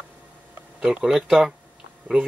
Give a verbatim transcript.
Toll kolekta.